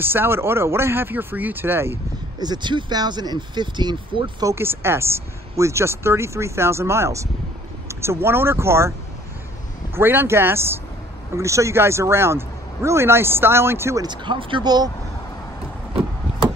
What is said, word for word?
Salad Auto. What I have here for you today is a two thousand fifteen Ford Focus S with just thirty-three thousand miles. It's a one owner car, great on gas. I'm going to show you guys around. Really nice styling to it. It's comfortable.